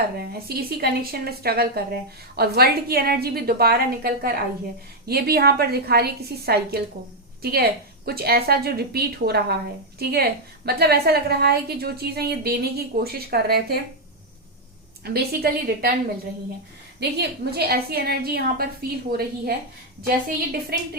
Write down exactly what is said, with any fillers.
कर रहे हैं, इसी इसी कनेक्शन में स्ट्रगल कर रहे हैं। और वर्ल्ड की एनर्जी भी दोबारा निकल कर आई है, ये भी यहाँ पर दिखा रही है किसी साइकिल को, ठीक है, कुछ ऐसा जो रिपीट हो रहा है, ठीक है। मतलब ऐसा लग रहा है कि जो चीजें ये देने की कोशिश कर रहे थे बेसिकली रिटर्न मिल रही है। देखिए मुझे ऐसी एनर्जी यहाँ पर फील हो रही है जैसे ये डिफरेंट